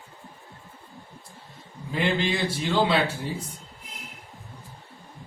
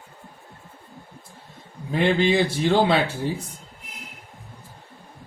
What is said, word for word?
may be a zero matrix